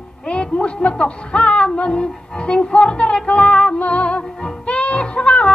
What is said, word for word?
Ik moest me toch schamen, ik zing voor de reclame.